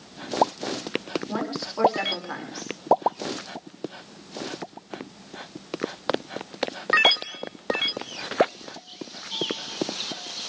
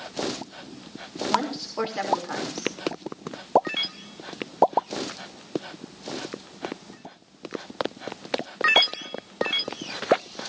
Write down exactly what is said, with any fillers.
Once or several times.